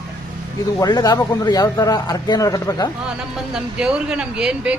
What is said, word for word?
ಇದು ಒಳ್ಳೇದಾಗಬೇಕು ಅಂದ್ರೆ ಯಾವ ತರ ಅರ್ಕೆ ಏನಾರು ಕಟ್ಟಬೇಕಾ? ನಮ್ಮ ನಮ್ಮ ದೇವ್ರಿಗೆ ನಮ್ಗೆ ಏನ್ ಬೇಕು